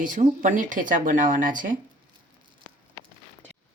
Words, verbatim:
છું પનીર ઠેચા બનાવવાના છે।